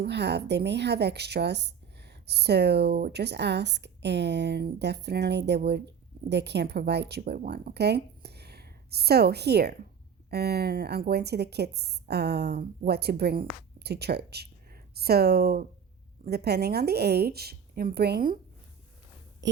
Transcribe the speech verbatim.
have, they may have extras, so just ask, and definitely they would they can provide you with one. Okay, so here, and I'm going to the kids um, what to bring to church. So depending on the age, you bring